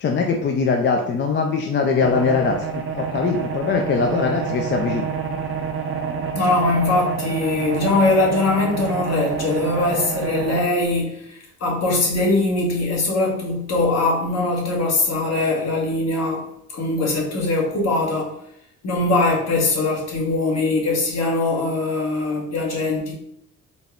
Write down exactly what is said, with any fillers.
Cioè, non è che puoi dire agli altri non avvicinatevi alla mia ragazza. Ho capito, il problema è che è la tua ragazza che si avvicina. No, no, ma infatti diciamo che il ragionamento non regge, doveva essere lei a porsi dei limiti e soprattutto a non oltrepassare la linea. Comunque se tu sei occupata non vai appresso ad altri uomini che siano eh, piacenti.